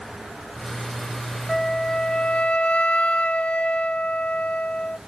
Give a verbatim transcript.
(no speech)